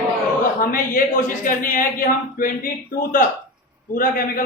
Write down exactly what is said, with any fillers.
तो हमें ये कोशिश करनी है कि हम बाईस तक पूरा केमिकल